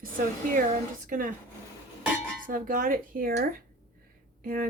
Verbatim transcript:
So here I'm just gonna, so I've got it here, and